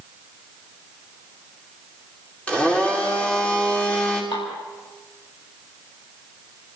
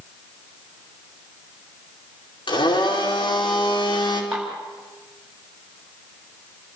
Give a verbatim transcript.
(no speech)